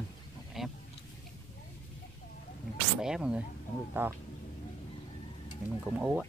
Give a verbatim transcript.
em bé mọi người, không được to nhưng mình cũng ú á.